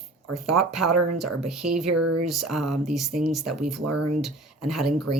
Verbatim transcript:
our thought patterns, our behaviors, um, these things that we've learned and had ingrained